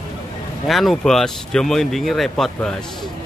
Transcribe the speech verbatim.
Nganu bos, diomongin dingin repot bos.